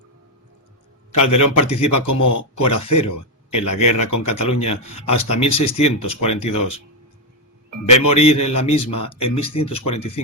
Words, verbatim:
Calderón participa como "coracero" en la guerra con Cataluña hasta mil seiscientos cuarenta y dos. Ve morir en la misma en mil seiscientos cuarenta y cinco.